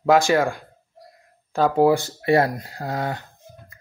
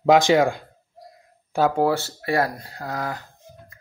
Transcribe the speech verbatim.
basher. Tapos, ayan, uh,